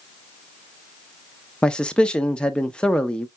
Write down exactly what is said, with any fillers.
My suspicions had been thoroughly